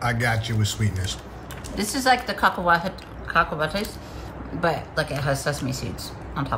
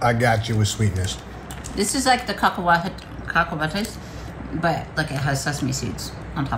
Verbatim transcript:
I got you with sweetness. This is like the cacahuates, cacahuates, but like it has sesame seeds on top.